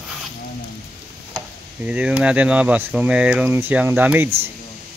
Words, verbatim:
Pilitin natin mga boss kung mayroong siyang damage.